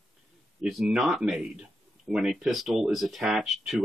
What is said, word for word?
is not made when a pistol is attached to